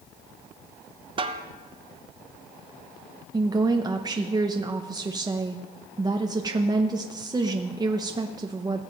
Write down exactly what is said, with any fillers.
In going up, she hears an officer say, "That is a tremendous decision, irrespective of what